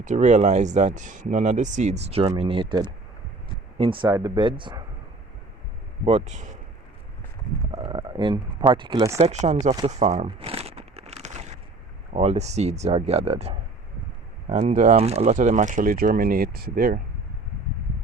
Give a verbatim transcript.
to realize that none of the seeds germinated inside the beds, but uh, in particular sections of the farm all the seeds are gathered, and um, a lot of them actually germinate there.